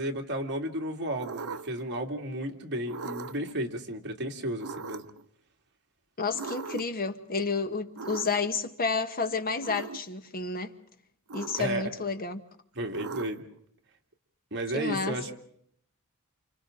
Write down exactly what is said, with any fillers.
e botar o nome do novo álbum. E fez um álbum muito bem, muito bem feito, assim, pretencioso, assim mesmo. Nossa, que incrível ele usar isso pra fazer mais arte, no fim, né? Isso é, é muito legal. Foi bem doido. Mas que é massa. Isso, eu acho.